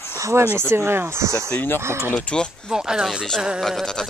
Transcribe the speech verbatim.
Ouais, mais c'est vrai. Hein. Ça fait une heure qu'on tourne autour. Bon, attends, alors. Il y a des gens. Euh... Attends, attends, attends.